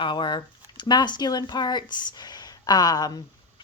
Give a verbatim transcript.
our masculine parts. Um,